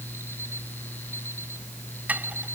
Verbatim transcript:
(no speech)